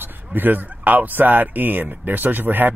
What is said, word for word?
because outside in, they're searching for happy